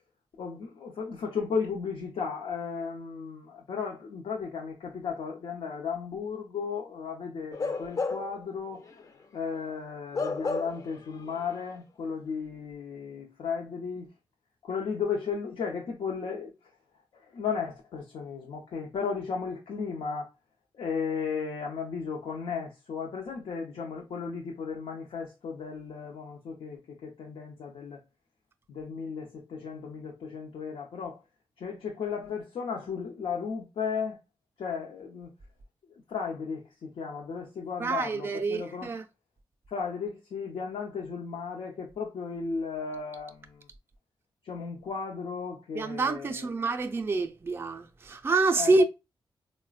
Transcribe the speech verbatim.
Faccio un po' di pubblicità, ehm, però in pratica mi è capitato di andare ad Amburgo a vedere quel quadro eh, del viandante sul mare, quello di Friedrich, quello lì dove c'è, lui- cioè che tipo il, non è espressionismo, ok, però diciamo il clima è a mio avviso connesso, è presente diciamo quello lì tipo del manifesto del, boh, non so che, che- che tendenza del, del millesettecento milleottocento era, però c'è c'è quella persona sulla rupe, cioè mh, Friedrich si chiama, dovresti guardarlo perché lo Friedrich. pro- Friedrich, sì, Viandante sul mare, che è proprio il, ehm, diciamo un quadro Viandante sul che, mare di nebbia. Ah, eh, sì,